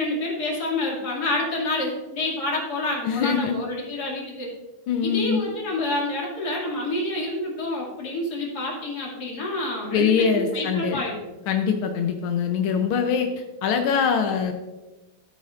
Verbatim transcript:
ரெண்டு பேரும் பேசாம இருப்பாங்க. அடுத்த நாள், "டேய் வாடா போலாம், விளையாட போர் அடிக்குதுடா வீட்டுக்கு." இதே ம். வந்து நம்ம அந்த இடத்துல நம்ம அமைதியா இருந்துட்டோம் அப்படின்னு சொல்லி பார்த்தீங்க அப்படின்னா, ரெண்டு பெரிய பேத்துக்கும் சண்டை. சைக்கிள் ஆயிடும். கண்டிப்பா, கண்டிப்பாங்க. நீங்க ரொம்பவே அழகா